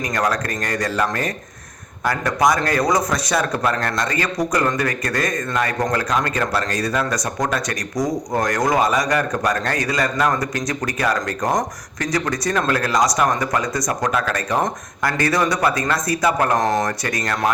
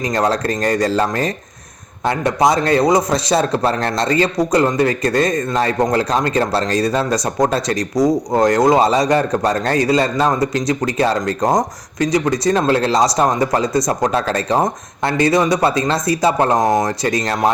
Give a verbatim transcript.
நீங்கள் வளர்க்குறீங்க இது எல்லாமே. அண்டு பாருங்கள் எவ்வளோ ஃப்ரெஷ்ஷாக இருக்குது பாருங்கள், நிறைய பூக்கள் வந்து வைக்குது. நான் இப்போ உங்களுக்கு காமிக்கிறேன் பாருங்கள். இதுதான் இந்த சப்போட்டா செடி பூ, எவ்வளோ அழகாக இருக்குது பாருங்கள். இதில் இருந்தால் வந்து பிஞ்சு பிடிக்க ஆரம்பிக்கும், பிஞ்சு பிடிச்சி நம்மளுக்கு லாஸ்ட்டாக வந்து பழுத்து சப்போட்டா கிடைக்கும். அண்ட் இது வந்து பார்த்திங்கன்னா சீத்தாப்பழம் செடிங்க.